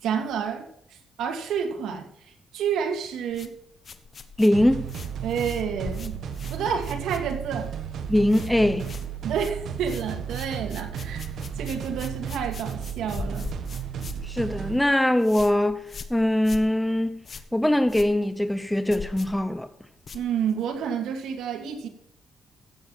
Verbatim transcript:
然而而税款居然是零。哎，不对，还差一个字。零 A。对了，对了，这个真的是太搞笑了。是的，那我，嗯，我不能给你这个学者称号了。嗯，我可能就是一个一级。